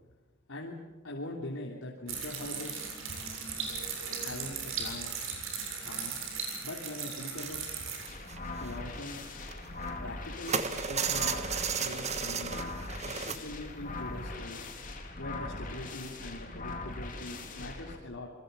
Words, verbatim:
And I won't deny that nature hug is having a plan, calm. But when I think about long-term practical especially in today's world, where the stability and predictability matters a lot.